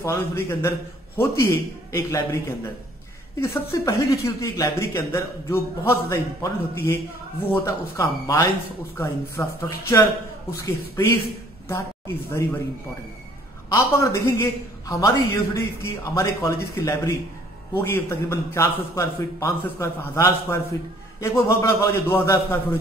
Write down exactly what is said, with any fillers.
Format के अंदर होती है एक लाइब्रेरी के अंदर। देखिए सबसे पहले जो चीज होती है एक लाइब्रेरी के अंदर जो बहुत ज्यादा इंपॉर्टेंट होती है वो होता है उसका माइंड्स, उसका इंफ्रास्ट्रक्चर, उसके space, that is very very important. आप अगर देखेंगे हमारी यूनिवर्सिटीज की, हमारे कॉलेजेस की लाइब्रेरी होगी तकरीबन चार सौ स्क्वायर फीट, पांच सौ स्क्वायर फीट, हजार स्क्वायर फीट, या कोई बहुत बड़ा कॉलेज है दो हजार स्क्वायर फीट